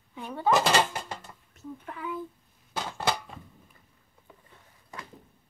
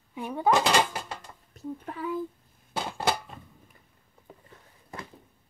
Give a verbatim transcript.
Remember that? Pinkie Pie.